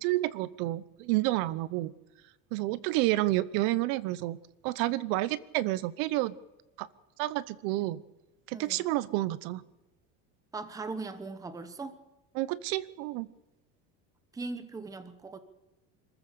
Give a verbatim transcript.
근데 그것도 인정을 안 하고 그래서 "어떻게 얘랑 여 여행을 해?" 그래서 "어 자기도 뭐 알겠대." 그래서 캐리어 가 싸 가지고 걔 택시 어. 불러서 공항 갔잖아. 아 바로 그냥 공항 가 버렸어? 어 그치. 어. 비행기표 그냥 바꿔 가